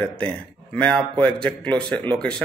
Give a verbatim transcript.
रहते हैं। मैं आपको एग्जैक्ट लोकेशन